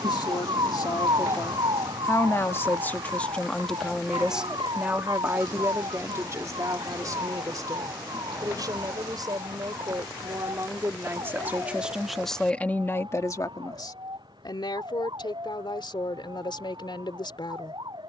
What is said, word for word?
the sword, the sorrowful thought. How now, said Sir Tristram unto Palomides, now have I the other advantage as thou hadst me this day. But it shall never be said in no court, nor among good knights, that Sir Tristram shall slay any knight that is weaponless. And therefore take thou thy sword, and let us make an end of this battle.